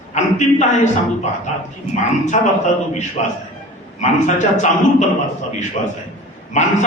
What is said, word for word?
अंतिमतः हे सांगू पाहतात की माणसावरचा जो विश्वास आहे, माणसाच्या चांगुलपणावरचा विश्वास आहे, माणसा